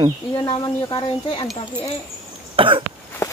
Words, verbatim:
Iya namanya karo ence antapi eh